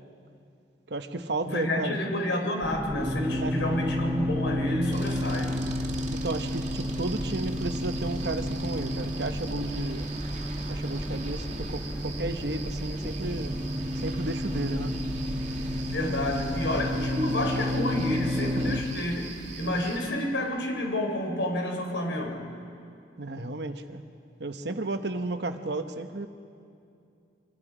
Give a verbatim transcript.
Que eu acho que O falta, Verratti ele cara. é goleador nato, né? Se ele tiver um meio de campo bom ali, ele sobressai. Então, acho que tipo, todo time precisa ter um cara assim como ele, cara, que acha gol de, acha gol de cabeça, de qualquer jeito, assim, sempre, sempre deixa o dele, né? Verdade. E olha, o time do Vasco é ruim, ele sempre deixa o dele. Imagina se ele pega um time bom como o Palmeiras ou o Flamengo. É, realmente, cara. Eu sempre boto ele no meu cartola, que sempre